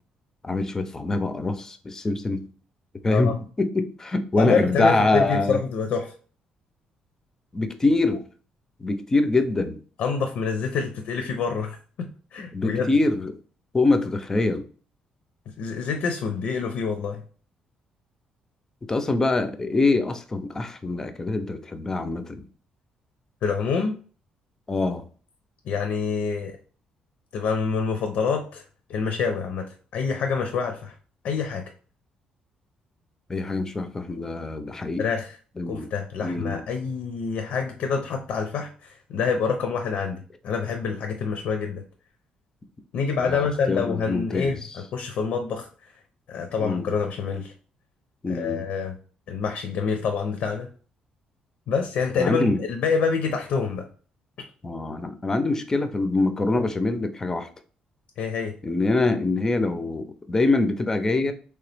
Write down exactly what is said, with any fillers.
عامل شويه طعميه بقى رص بالسمسم، فاهم؟ اه. ولا طعميه بتتعمل في البيت دي بصراحه اجدعها بتبقى تحفه. بكتير، بكتير جدا، انضف من الزيت اللي بتتقلي فيه بره. بجد. بكتير، فوق ما تتخيل. ز- زيت اسود بيقلوا فيه والله. انت اصلا بقى ايه اصلا احلى اكلات انت بتحبها عامه؟ في العموم اه. يعني تبقى من المفضلات المشاوي عامه، اي حاجه مشويه على الفحم، اي حاجه. اي حاجه مش واحده فاهم، ده ده حقيقي. فراخ، ده من كفته، لحمه، من اي حاجه كده تحط على الفحم، ده هيبقى رقم واحد عندي. انا بحب الحاجات المشويه جدا. نيجي بعدها ده مثلا اختيار لو هن ايه ممتاز. هنخش في المطبخ. آه طبعا مم. مكرونه بشاميل. مم. آه المحشي الجميل طبعا بتاعنا. بس يعني انا تقريبا عندي الباقي بقى بيجي تحتهم بقى. اه انا انا عندي مشكله في المكرونه بشاميل بحاجه واحده، ايه هي؟ ان انا ان هي لو دايما بتبقى جايه